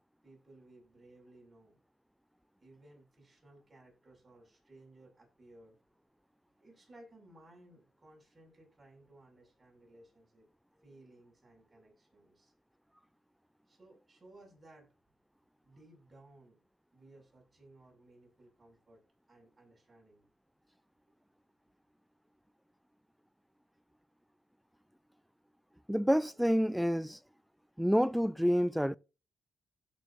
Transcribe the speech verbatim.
people we bravely know. Even fictional characters or stranger appear. It's like a mind constantly trying to understand relationship, feelings, and connections. So show us that deep down we are searching or meaningful comfort and understanding. The best thing is no two dreams are